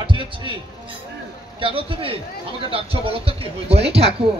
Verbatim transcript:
পাঠিয়েছি। কেন তুমি আমাকে ডাকছো বলো তো, কি হয়েছে? বলি ঠাকুর,